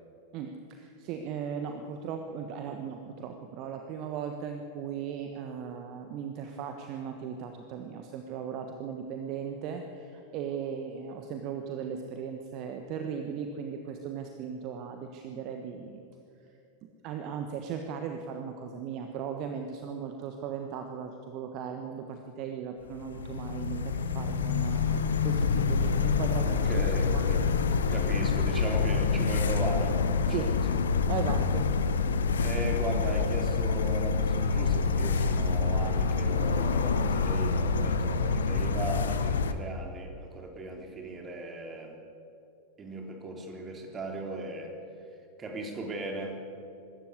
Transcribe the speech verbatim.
Mh. Sì, ehm, no, purtroppo è la no, purtroppo, però è la prima volta in cui, ehm, mi interfaccio in un'attività tutta mia. Ho sempre lavorato come dipendente e ho sempre avuto delle esperienze terribili, quindi questo mi ha spinto a decidere di an anzi a cercare di fare una cosa mia, però ovviamente sono molto spaventata da tutto quello che è il mondo partita IVA, perché non ho avuto mai niente a che fare con questo tipo di inquadratura. Okay, okay, capisco, diciamo che ci vuoi provare, no, Sì, diciamo così. esatto. Eh, guarda, hai chiesto la persona giusta perché io sono anni che lavoro nella partita IVA, ho fatto la partita IVA per tre anni, ancora prima di finire il mio percorso universitario e capisco bene